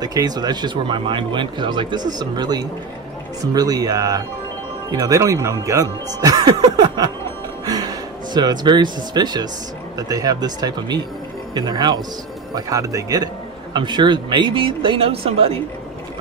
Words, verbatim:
the case, but that's just where my mind went, because I was like, this is some really, some really, uh, you know, they don't even own guns. So it's very suspicious that they have this type of meat in their house. Like, how did they get it? I'm sure maybe they know somebody